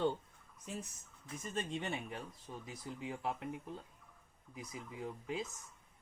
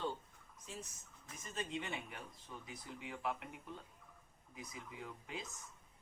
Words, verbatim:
So since this is the given angle, so this will be your perpendicular, this will be your base,